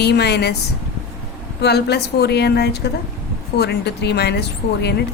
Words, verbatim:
three minus twelve plus four ఏ అని రాయొచ్చు కదా, four into three minus four ఏ అని